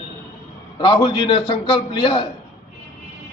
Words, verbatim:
राहुल जी ने संकल्प लिया है